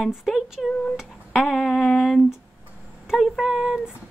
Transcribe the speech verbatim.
And stay tuned and tell your friends.